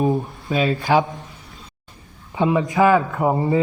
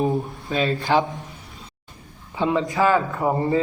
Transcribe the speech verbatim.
เลยครับธรรมชาติของเนื้อ